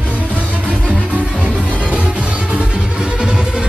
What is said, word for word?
(no speech)